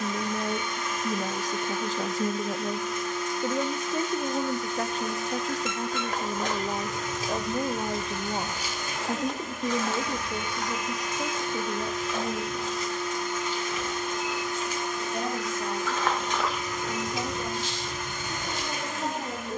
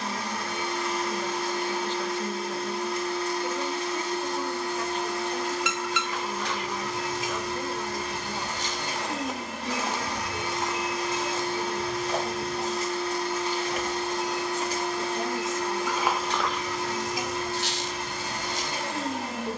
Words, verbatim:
you know, just a couple shots maybe, but like but when you strengthen a woman's affection, it touches the happiness of another life, of more lives than one. I think the emotional is a respect for the community. Very sad.